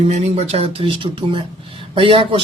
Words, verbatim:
Remaining बचा है three to to में। भैया